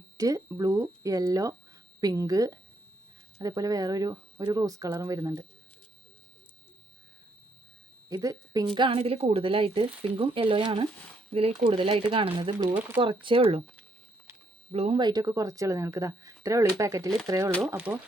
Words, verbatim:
White, blue, yellow, pink, അതേപോലെ വേറൊരു ഒരു റോസ് കളറും വരുന്നുണ്ട്. ഇത് പിങ്കാണ് ഇതിൽ കൂടുതലായിട്ട്, പിങ്കും യെല്ലോയാണ് ഇതിൽ കൂടുതലായിട്ട് കാണുന്നത്. ബ്ലൂ ഒക്കെ കുറച്ചേ ഉള്ളൂ, ബ്ലൂവും വൈറ്റൊക്കെ കുറച്ചേ ഉള്ളൂ. ഞങ്ങൾക്ക് ഇതാ ഇത്രയേ ഉള്ളൂ, ഈ പാക്കറ്റിൽ ഇത്രയേ ഉള്ളൂ. അപ്പോൾ